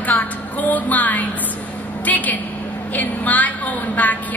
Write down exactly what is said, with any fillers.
got gold mines digging in my own backyard.